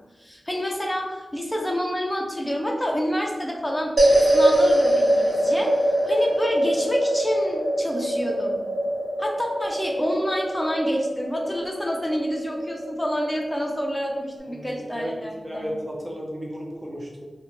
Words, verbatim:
Hani mesela lise zamanlarımı hatırlıyorum. Hatta üniversitede falan sınavları da İngilizce. Hani böyle geçmek için çalışıyordum. Hatta hatta şey online falan geçtim. Hatırlasana sen İngilizce okuyorsun falan diye sana sorular atmıştım birkaç tane Evet, dersten. evet hatırladım, bir grup kurmuştuk.